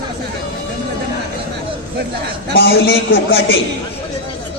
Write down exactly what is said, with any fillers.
Mauli Kokate